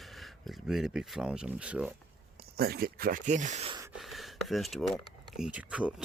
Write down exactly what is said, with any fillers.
with really big flowers on them. So let's get cracking. First of all, you need to cut